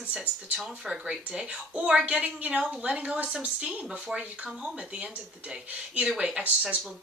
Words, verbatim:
sets the tone for a great day, or getting, you know, letting go of some steam before you come home at the end of the day. Either way, exercise will